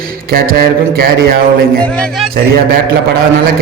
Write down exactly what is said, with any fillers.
Catch ஆகிருக்கும், carry ஆகலைங்க. சரியா battle படாதனால